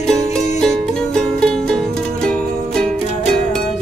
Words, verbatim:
(no speech)